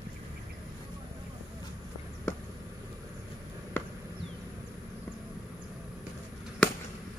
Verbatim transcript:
(no speech)